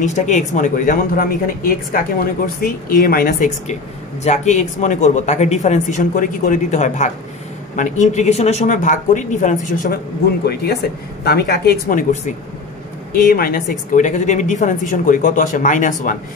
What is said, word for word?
জিনিসটাকে x মনে করি, যেমন ধরো আমি এখানে x কাকে মনে করছি a মাইনাস x কে, যাকে x মনে করব তাকে ডিফারেন্সিয়েশন করে কি করে দিতে হয় ভাগ, মানে ইন্টিগ্রেশনের সময় ভাগ করি, ডিফারেন্সিয়েশনের সময় গুণ করি, ঠিক আছে। তো আমি কাকে x মনে করছি a মাইনাস x কে, ওইটাকে যদি আমি ডিফারেন্সিয়েশন করি কত আসে মাইনাস ওয়ান,